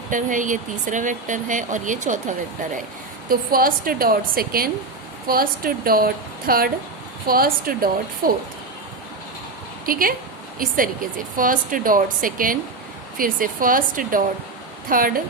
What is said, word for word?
Vector है, ये तीसरा वेक्टर है और ये चौथा वेक्टर है। तो first dot second, first dot third, first dot fourth, ठीक है, इस तरीके से फर्स्ट डॉट सेकेंड, फिर से फर्स्ट डॉट थर्ड,